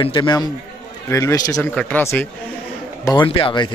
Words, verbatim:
घंटे में हम रेलवे स्टेशन कटरा से भवन पे आ गए थे।